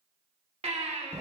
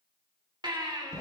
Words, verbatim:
(no speech)